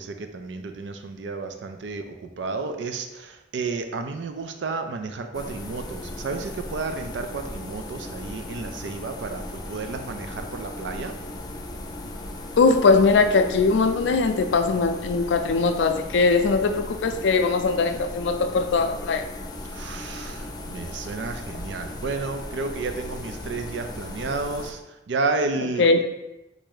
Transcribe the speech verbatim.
Sé que también tú tienes un día bastante ocupado. Es, eh, a mí me gusta manejar cuatrimotos. ¿Sabes si es que pueda rentar cuatrimotos ahí en La Ceiba para pues, poderlas manejar por la playa? Uf, pues mira que aquí un montón de gente pasa en, ma- en cuatrimoto, así que eso no te preocupes que vamos a andar en cuatrimoto por toda la playa. Me suena genial. Bueno, creo que ya tengo mis tres días planeados. Ya Ok. el,